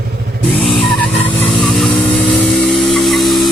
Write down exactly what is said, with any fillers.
(no speech)